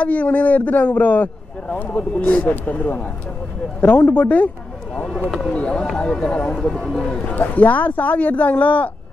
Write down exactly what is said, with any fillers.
இவனுங்க எடுத்துட்டாங்க bro. Round போட்டு புள்ளி தந்துருவாங்க. ரவுண்ட் போட்டு ரவுண்ட் போட்டு புள்ளி எவன் சாவி எடுத்தானோ ரவுண்ட் போட்டு புள்ளி யார் சாவி எடுத்தாங்களோ